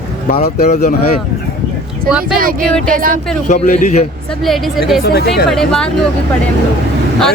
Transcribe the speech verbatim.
बारह तेरह जन है वहाँ पे रुके हुए स्टेशन पे। सब लेडीज है सब लेडीज है स्टेशन पे ही पड़े, बाहर लोग ही पड़े हम लोग।